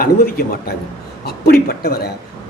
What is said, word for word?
அனுமதிக்க மாட்டாங்க. அப்படிப்பட்டவரை